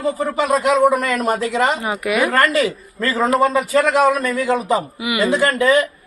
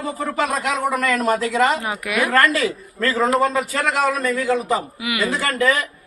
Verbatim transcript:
ముప్పై రూపాయల రకాలు కూడా ఉన్నాయండి మా దగ్గర. రండి, మీకు రెండు వందల చీరలు కావాలని మేము ఇవ్వగలుగుతాం. ఎందుకంటే